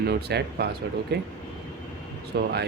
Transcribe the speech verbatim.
notes add password. Okay, so I